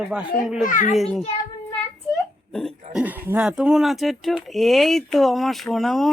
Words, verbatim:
বাসনগুলো ধুয়ে নি। হ্যাঁ তুমি নাচো একটু। এই তো আমার সোনামা।